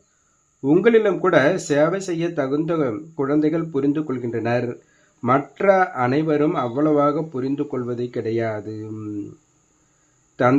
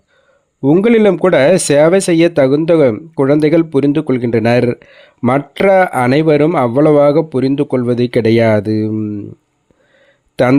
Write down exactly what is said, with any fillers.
உங்களிலும் கூட சேவை செய்ய தகுந்த குழந்தைகள் புரிந்து கொள்கின்றனர். மற்ற அனைவரும் அவ்வளவாக புரிந்து கொள்வது கிடையாது. தந்தை